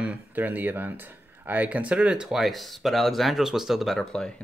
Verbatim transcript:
during the event. I considered it twice, but Alexandros was still the better play.